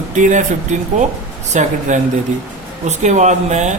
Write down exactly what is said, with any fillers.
Fifteen है, fifteen को second rank दे दी। उसके बाद मैं